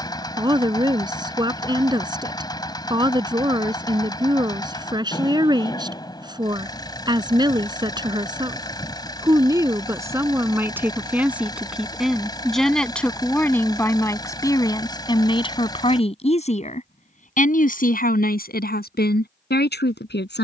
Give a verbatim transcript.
All the rooms swept and dusted, all the drawers in the bureaus freshly arranged, for, as Milly said to herself, who knew but someone might take a fancy to peep in? Janet took warning by my experience and made her party easier, and you see how nice it has been. Very true, the Beardsons.